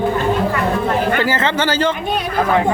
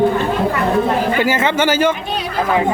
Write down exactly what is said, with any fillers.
เป็นไงครับท่านนายกอร่อย